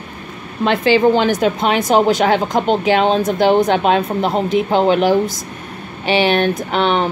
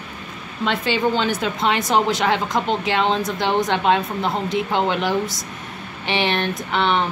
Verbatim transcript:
My favorite one is their Pine Sol, which I have a couple gallons of those. I buy them from the Home Depot or Lowe's. And um,